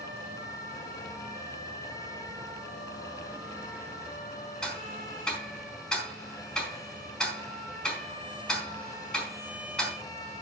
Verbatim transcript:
(no speech)